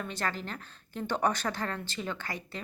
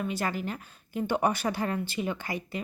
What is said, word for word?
আমি জানি না, কিন্তু অসাধারণ ছিল খাইতে।